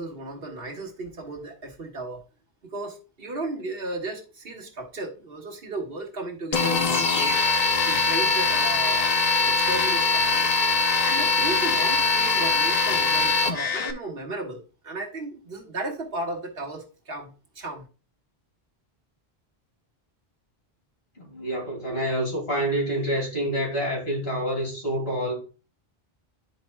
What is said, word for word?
is one of the nicest things about the Eiffel Tower because you don't uh, just see the structure, you also see the world coming together in one place to create that uh, extraordinary structure. And that creates a warm feeling that makes the moment uh, even more memorable. And I think this, that is the part of the tower's charm. charm. Yeah, Pulkan, I also find it interesting that the Eiffel Tower is so tall